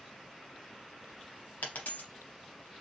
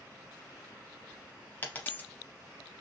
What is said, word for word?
(no speech)